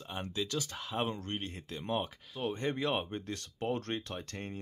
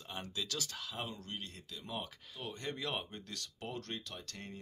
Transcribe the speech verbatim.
and they just haven't really hit their mark. So here we are with this Baudry titanium